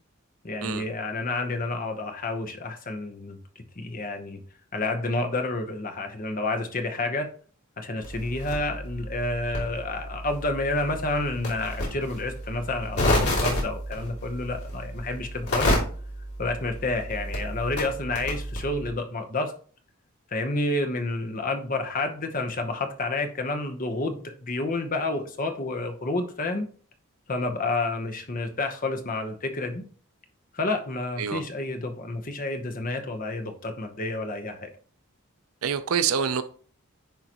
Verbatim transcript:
يعني إمم. يعني أنا عندي إن أنا أقعد أحوّش أحسن كتي يعني على قد ما أقدر ل عشان لو عايز أشتري حاجة عشان أشتريها ال آآ أفضل من إن أنا مثلًا أشتري بالقسط مثلًا أو بالقسط أو الكلام ده كلّه لأ، ما ما أحبش كده خالص، ما بابقاش مرتاح، يعني أنا already أصلًا عايش في شغل ض م ضغط فاهمني، من أكبر حد، فمش هابقى حاطط عليّا كمان ضغوط ديون بقى وأقساط وقروض فاهم، فبابقى مش مرتاح خالص مع الفكرة دي، فلأ ما أيوه. فيش أي ضغ ما فيش أي التزامات ولا أي ضغوطات مادية ولا أي حاجة. أيوه كويس أوي إنه